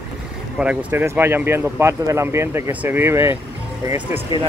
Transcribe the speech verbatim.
para que ustedes vayan viendo parte del ambiente que se vive en esta esquina